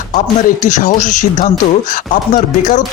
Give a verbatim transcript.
আপনার একটি সাহসী সিদ্ধান্ত আপনার বেকারত্ব